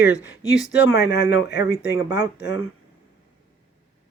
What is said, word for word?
years, you still might not know everything about them.